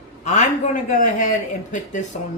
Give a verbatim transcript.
I'm going to go ahead and put this on